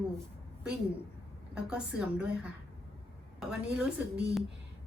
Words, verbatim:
ปิ้นแล้วก็เสื่อมด้วยค่ะวันนี้รู้สึกดี